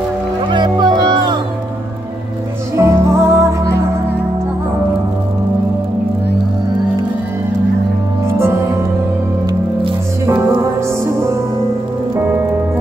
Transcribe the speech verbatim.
너무 예뻐요.